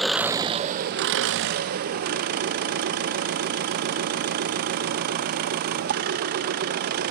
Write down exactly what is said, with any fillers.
(no speech)